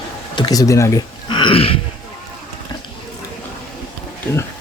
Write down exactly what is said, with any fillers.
তো কিছুদিন আগে।